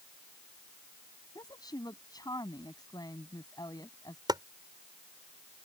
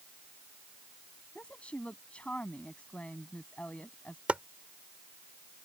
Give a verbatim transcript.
"Doesn't she look charming!" exclaimed Miss Elliot, as